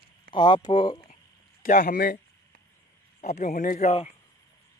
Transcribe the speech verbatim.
आप क्या हमें अपने होने का